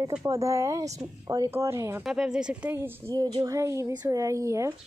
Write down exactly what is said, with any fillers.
एक पौधा है और एक और है यहाँ पे आप देख सकते हैं ये जो है ये भी सोया ही है।